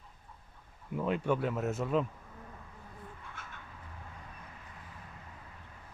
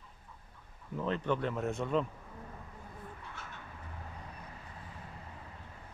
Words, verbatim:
Noi problema rezolvăm.